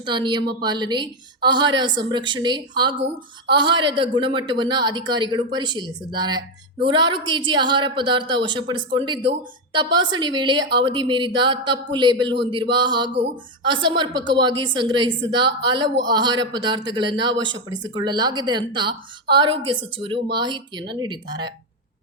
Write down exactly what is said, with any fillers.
ನಿಯಮ ಪಾಲನೆ, ಆಹಾರ ಸಂರಕ್ಷಣೆ ಹಾಗೂ ಆಹಾರದ ಗುಣಮಟ್ಟವನ್ನು ಅಧಿಕಾರಿಗಳು ಪರಿಶೀಲಿಸಿದ್ದಾರೆ. ನೂರಾರು ಕೆಜಿ ಆಹಾರ ಪದಾರ್ಥ ವಶಪಡಿಸಿಕೊಂಡಿದ್ದು, ತಪಾಸಣೆ ವೇಳೆ ಅವಧಿ ಮೀರಿದ, ತಪ್ಪು ಲೇಬಲ್ ಹೊಂದಿರುವ ಹಾಗೂ ಅಸಮರ್ಪಕವಾಗಿ ಸಂಗ್ರಹಿಸಿದ ಹಲವು ಆಹಾರ ಪದಾರ್ಥಗಳನ್ನು ವಶಪಡಿಸಿಕೊಳ್ಳಲಾಗಿದೆ ಅಂತ ಆರೋಗ್ಯ ಸಚಿವರು ಮಾಹಿತಿಯನ್ನು ನೀಡಿದ್ದಾರೆ.